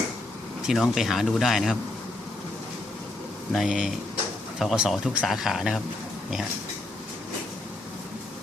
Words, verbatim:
ที่น้องไปหาดูได้นะครับในธกสทุกสาขานะครับนี่ฮะ